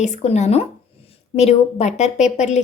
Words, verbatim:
తీసుకున్నాను. మీరు బటర్ పేపర్లు